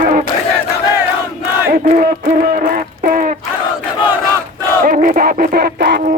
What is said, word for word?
বেঁচে যাবে অন্যায়, রক্ত আরো দেব রক্ত।